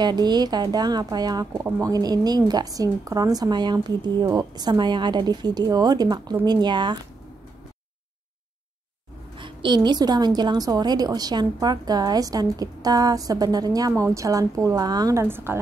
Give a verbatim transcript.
Jadi kadang apa yang aku omongin ini nggak sinkron sama yang video, sama yang ada di video, dimaklumin ya. Ini sudah menjelang sore di Ocean Park guys, dan kita sebenarnya mau jalan pulang dan sekalian